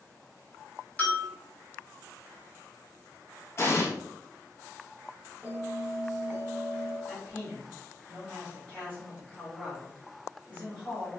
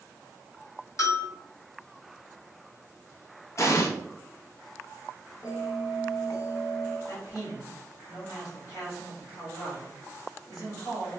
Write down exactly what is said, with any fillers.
That penis, known as the chasm of Colorado, is in Hall